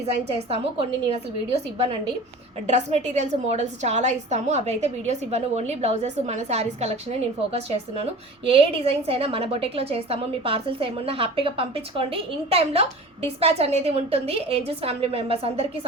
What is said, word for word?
Design చేస్తాము. కొన్ని నేను అసలు వీడియోస్ ఇవ్వనండి, డ్రెస్ మెటీరియల్స్ మోడల్స్ చాలా ఇస్తాము, అవి అయితే వీడియోస్ ఇవ్వను. ఓన్లీ బ్లౌజెస్ మన శారీస్ కలెక్షన్ నేను ఫోకస్ చేస్తున్నాను. ఏ డిజైన్స్ అయినా మన బొటిక్లో చేస్తాము. మీ పార్సల్స్ ఏమన్నా హ్యాపీగా పంపించుకోండి. ఇన్ టైంలో డిస్పాచ్ అనేది ఉంటుంది. ఏంజల్స్ ఫ్యామిలీ మెంబర్స్ అందరికీ